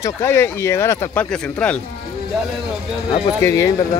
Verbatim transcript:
Calle y llegar hasta el Parque Central. Ah, pues qué bien, ¿verdad?